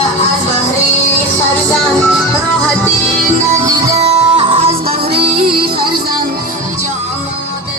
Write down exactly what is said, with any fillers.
از بهری خرزن راحتی ندیده از بهری خرزن جان